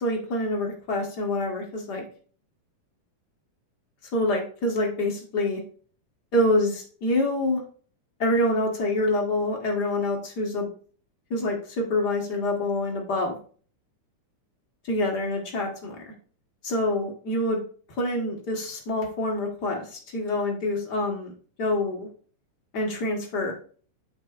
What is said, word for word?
So he put in a request and whatever, because like, so like, because like basically it was you, everyone else at your level, everyone else who's a, who's like supervisor level and above together in a chat somewhere. So you would put in this small form request to go and do, um, go and transfer